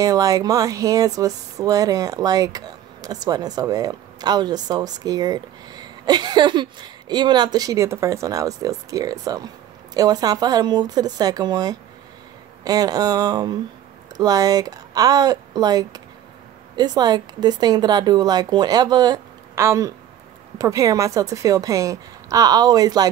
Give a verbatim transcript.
and like my hands was sweating, like sweating so bad. I was just so scared. Even after she did the first one, I was still scared. So it was time for her to move to the second one. And um like I like it's like this thing that I do, like whenever I'm preparing myself to feel pain, I always like